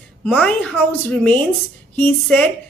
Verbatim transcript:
My house remains, he said,